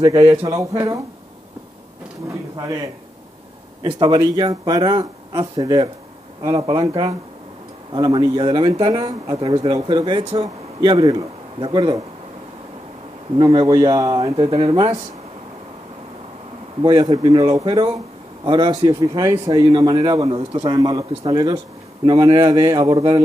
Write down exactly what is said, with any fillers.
Desde que haya hecho el agujero, utilizaré esta varilla para acceder a la palanca, a la manilla de la ventana, a través del agujero que he hecho, y abrirlo, ¿de acuerdo? No me voy a entretener más. Voy a hacer primero el agujero. Ahora, si os fijáis, hay una manera, bueno, de esto saben más los cristaleros, una manera de abordar el